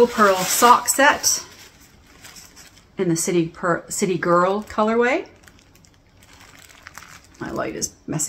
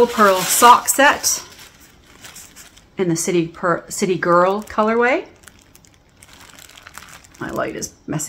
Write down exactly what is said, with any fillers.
Pearl sock set in the City, Pearl, City Girl colorway. My light is messing